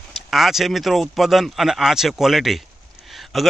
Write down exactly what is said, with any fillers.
આ છે મિત્રો ઉત્પાદન અને આ છે ક્વોલિટી. અગર